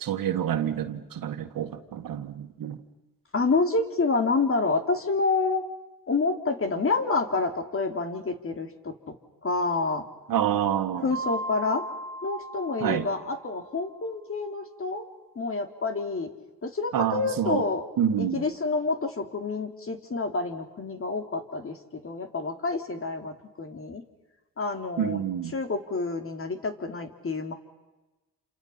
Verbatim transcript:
長平動画で見た方が結構多かったのかな。うん。あの時期は何だろう、私も思ったけど、ミャンマーから例えば逃げてる人とか、ああ。紛争からの人もいはい。れば、あとは香港系の人もやっぱり、どちらかといああ、うと、そう。うイギリん。スの元植民地つながりの国が多かったですけど、やっぱ若い世代は特に、あうの、ん。中国になりたくないっていう、ま